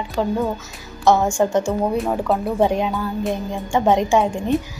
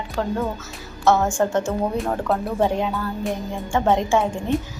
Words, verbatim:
ಮಾಡಿಕೊಂಡು ಸ್ವಲ್ಪ ಹೊತ್ತು ಮೂವಿ ನೋಡಿಕೊಂಡು ಬರೆಯೋಣ ಹಂಗೆ ಹಿಂಗೆ ಅಂತ ಬರಿತಾ ಇದ್ದೀನಿ.